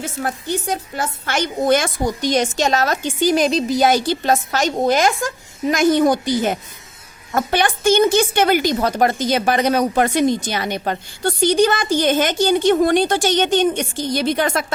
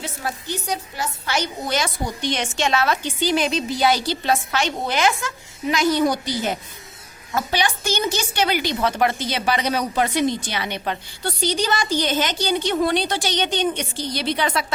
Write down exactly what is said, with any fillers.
किस्मत की सिर्फ प्लस फाइव ओ एस होती है, इसके अलावा किसी में भी बी आई की प्लस फाइव ओ एस नहीं होती है। और प्लस तीन की स्टेबिलिटी बहुत बढ़ती है वर्ग में ऊपर से नीचे आने पर। तो सीधी बात यह है कि इनकी होनी तो चाहिए थी, इसकी ये भी कर सकता